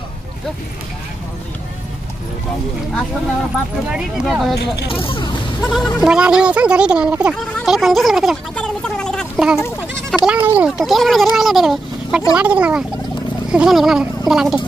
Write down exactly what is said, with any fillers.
बाजार में ऐसा जरूरी नहीं है कुछ तेरे कंजूस लोग कुछ देखो अब पिला वाला नहीं तो केले वाला जरूरी वाला दे दे पर पिला के दे मावा भले नहीं ना दे लागते